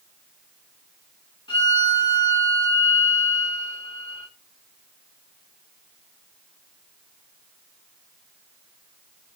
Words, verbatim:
(no speech)